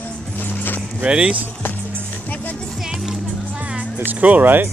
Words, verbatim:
Ready? I got the same one, but black. It's cool, right?